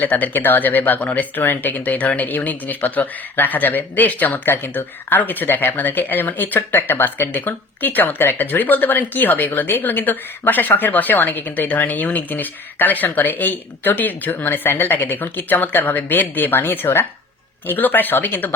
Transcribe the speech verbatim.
তাদেরকে দেওয়া যাবে বা কোনো রেস্টুরেন্টে কিন্তু এই ধরনের ইউনিক জিনিসপত্র রাখা যাবে। বেশ চমৎকার। কিন্তু আরো কিছু দেখায় আপনাদেরকে, যেমন এই ছোট্ট একটা বাস্কেট দেখুন, কি চমৎকার একটা ঝুড়ি। বলতে পারেন কি হবে এগুলো দিয়ে, এগুলো কিন্তু বাসায় শখের বসে অনেকে কিন্তু এই ধরনের ইউনিক জিনিস কালেকশন করে। এই চটির মানে স্যান্ডেলটাকে দেখুন কি চমৎকার ভাবে বেত দিয়ে বানিয়েছে ওরা। এগুলো প্রায় সবই কিন্তু